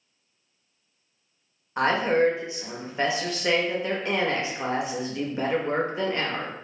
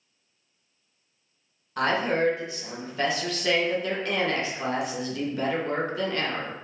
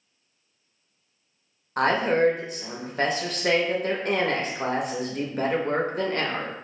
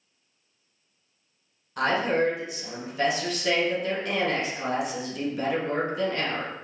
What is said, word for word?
I've heard that some professors say that their annex classes do better work than ours.